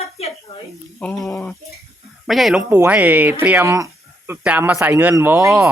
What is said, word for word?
เจ็ดเลยอ๋อไม่ใช่หลวงปู่ให้เตรียมจามมาใส่เงินบ่